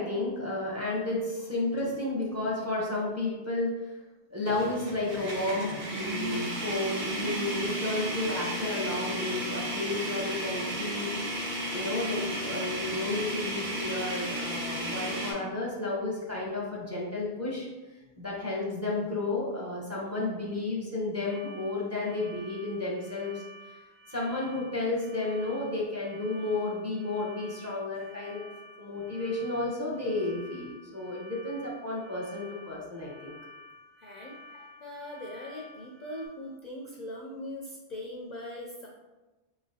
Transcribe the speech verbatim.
think, uh, and it's interesting because for some people, love is like a warm home. You return to after a long day, a place where you can feel, you know, like uh, you no need to be fear. Uh, while for others, love is kind of a gentle push that helps them grow. Uh, someone believes in them more than they believe in themselves. Someone who tells them no, they can do more, be more, be stronger, kind of motivation also they feel. So it depends upon person to person, I think. And uh, there are like people who thinks love means staying by